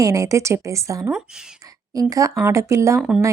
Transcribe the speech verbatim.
నేనైతే చెప్పేస్తాను. ఇంకా ఆడపిల్ల ఉన్న